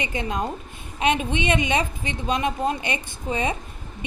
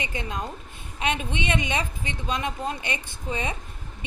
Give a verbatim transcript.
taken out, and we are left with one upon x square